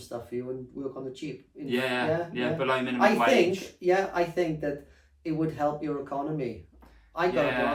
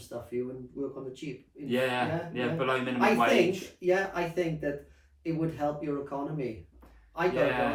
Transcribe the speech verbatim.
stuff for you and work on the cheap. Yeah, yeah, yeah, yeah. below minimum I wage. I think, yeah, I think that it would help your economy. I got yeah. a